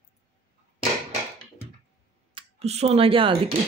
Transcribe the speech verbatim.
Bu sona geldik.